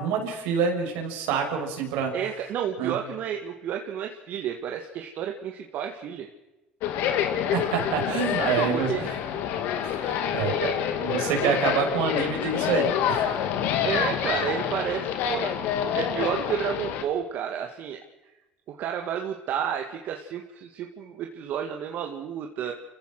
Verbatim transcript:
uma de fila enchendo o saco, assim, pra... É, não, o pior, é. Que não é, o pior é que não é filha. Parece que a história principal é filha. é, você quer acabar com o anime, tem isso aí. É, cara, ele parece... É pior do que o Dragon Ball, cara. Assim, o cara vai lutar e fica cinco, cinco episódios na mesma luta.